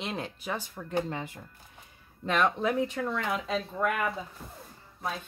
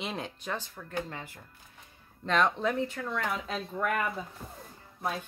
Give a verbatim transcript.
in it, just for good measure. Now, let me turn around and grab my